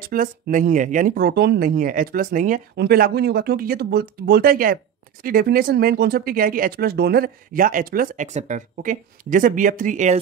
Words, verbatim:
H plus नहीं है, यानी प्रोटॉन नहीं है, H प्लस नहीं है, उन पे लागू नहीं होगा, क्योंकि ये तो बोल, बोलता है क्या है, इसकी डेफिनेशन मेन कॉन्सेप्ट क्या है कि H प्लस डोनर या H प्लस एक्सेप्टर। ओके, जैसे B F three A L